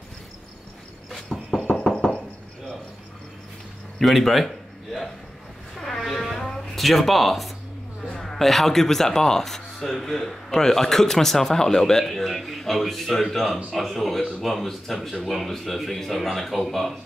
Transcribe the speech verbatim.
You ready, bro? Yeah. Did you have a bath? Yeah. Like, how good was that bath? So good. Bro, I, I cooked myself out a little bit. Yeah, I was so done. I thought it, one was the temperature, one was the thing, so I ran a cold bath.